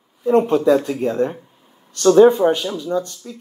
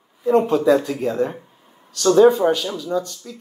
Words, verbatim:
They don't put that together. So therefore Hashem is not speaking.